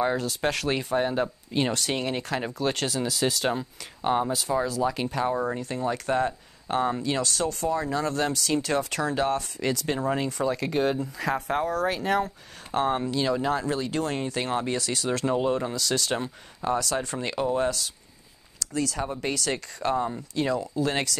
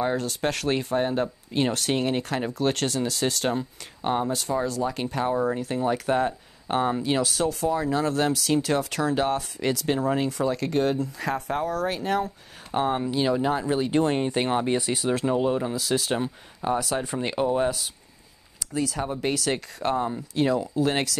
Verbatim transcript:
especially if I end up, you know, seeing any kind of glitches in the system um, as far as lacking power or anything like that. Um, you know, so far none of them seem to have turned off. It's been running for like a good half hour right now. Um, you know, not really doing anything obviously, so there's no load on the system uh, aside from the O S. These have a basic, um, you know, Linux